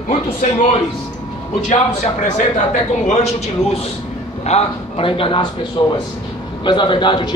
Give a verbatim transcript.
Muitos senhores, o diabo se apresenta até como anjo de luz, tá? Para enganar as pessoas. Mas na verdade o diabo